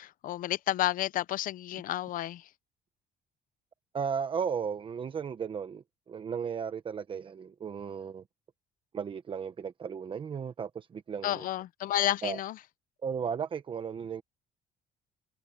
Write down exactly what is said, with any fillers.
O maliit na bagay tapos nagiging away. Ah, oo, minsan gano'n. Nangyayari talaga 'yan, kung maliit lang 'yung pinagtalunan niyo tapos biglang, Oo, lumalaki ah, 'no? lumalaki kung ano-ano na